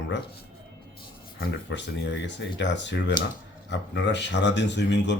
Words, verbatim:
আমরা hundred percent হয়ে গেছে, এটা ছিঁড়বে না। আপনারা সারাদিন সুইমিং করবেন।